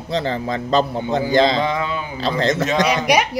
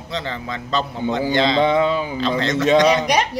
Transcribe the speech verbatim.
đó là mình bông mà mình da ông hiểu em ghét